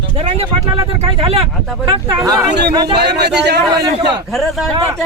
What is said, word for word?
जरांगे पाटलाला जर काही झालं